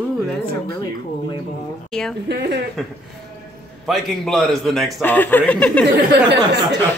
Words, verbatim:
Ooh, that is a really cool label. Yeah. Viking blood is the next offering.